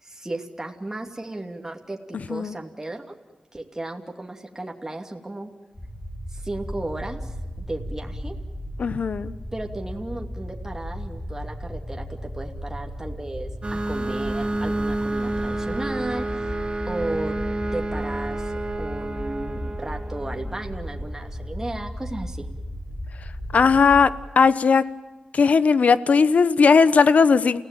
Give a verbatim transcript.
Si estás más en el norte, tipo Ujú. San Pedro, que queda un poco más cerca de la playa, son como cinco horas de viaje, Ajá. pero tenés un montón de paradas en toda la carretera que te puedes parar tal vez a comer alguna comida tradicional o te paras un rato al baño en alguna gasolinera, cosas así. Ajá, allá, qué genial. Mira, tú dices viajes largos de cinco